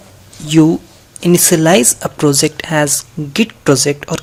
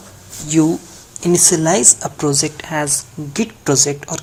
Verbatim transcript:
you initialize a project as git project or